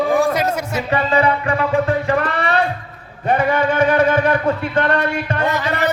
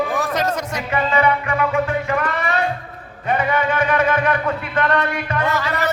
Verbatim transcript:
सिकंदर आक्रमक होतोय. शबाश. गरगर गरगर गरगर कुस्ती चालवली.